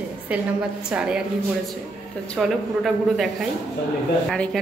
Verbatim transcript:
Cell number চারে আর কি পড়েছে। তো চলো পুরোটা পুরো দেখাই। আর এখানে